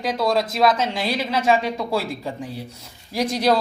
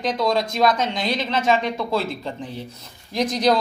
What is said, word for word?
तो और अच्छी बात है, नहीं लिखना चाहते तो कोई दिक्कत नहीं है। ये चीज़ें